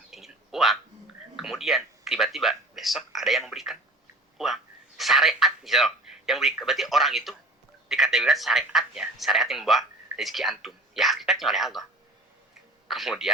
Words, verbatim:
ingin uang. Kemudian tiba-tiba besok ada yang memberikan uang. Syariat misal yang berikan, berarti orang itu dikategorikan syariatnya, syariat yang membawa rezeki antum. Ya hakikatnya oleh Allah. Kemudian